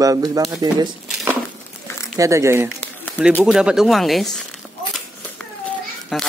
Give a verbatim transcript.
Bagus banget ya guys. Lihat aja ini. Beli buku dapat uang guys. Nah,